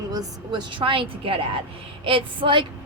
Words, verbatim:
was was trying to get at. It's like